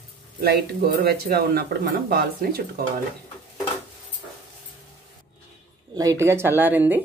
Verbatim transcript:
Light గోరువెచ్చగా ఉన్నప్పుడు మనం బాల్స్ ని చుట్టుకోవాలి. లైట్ గా చల్లారింది.